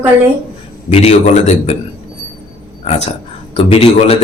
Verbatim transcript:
কলে ভিডিও কলে দেখবেন। আচ্ছা, তো ভিডিও কলে